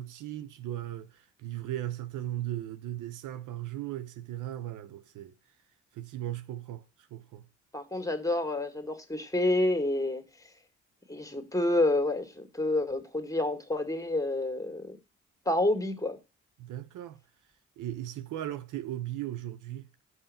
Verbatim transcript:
routine, tu dois livrer un certain nombre de, de dessins par jour, et cetera. Voilà, donc c'est effectivement, je comprends, je comprends. Par contre, j'adore, euh, j'adore ce que je fais et, et je peux, euh, ouais, je peux euh, produire en trois D euh, par hobby, quoi. D'accord. Et, et c'est quoi alors tes hobbies aujourd'hui?